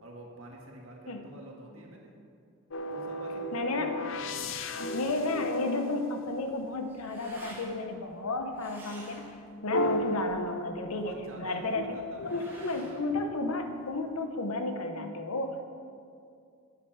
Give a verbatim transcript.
और वो पानी से निकाल के दो अलग होती है मैंने मैंने ना ये ना ये जो तुम अपने को बहुत ज़्यादा बनाते हो, मैंने बहुत सारा काम किया, मैं तुमसे ज़्यादा काम करती हूँ, ठीक है? घर पे रहते तुम तो सुबह तुम तो सुबह निकल जाते हो,